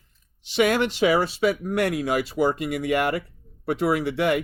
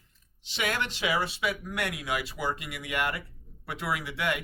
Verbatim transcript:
Sam and Sarah spent many nights working in the attic, but during the day,